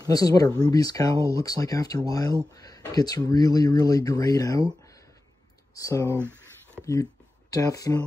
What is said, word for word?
This is what a ruby's cowl looks like after a while. It gets really, really grayed out. So you definitely